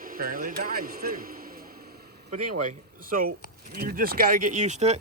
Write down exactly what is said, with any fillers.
Apparently it dies too. But anyway, so you just got to get used to it.